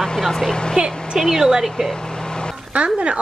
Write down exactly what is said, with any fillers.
I cannot speak. Continue to let it cook. I'm gonna